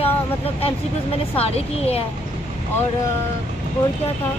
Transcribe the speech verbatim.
मतलब एमसीक्यूज मैंने सारे किए हैं और और क्या था